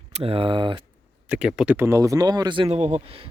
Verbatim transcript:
таке по типу наливного резинового,